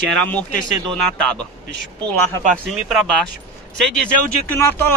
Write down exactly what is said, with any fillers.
Era amortecedor na tábua. O bicho pulava pra cima e pra baixo. Sei dizer o dia que não atolava.